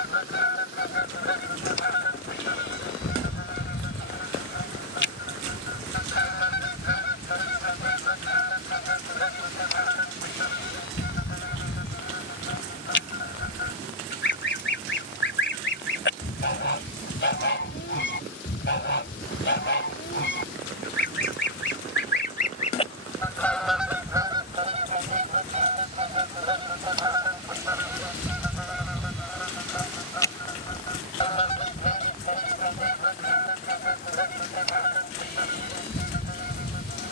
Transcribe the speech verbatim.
(no speech)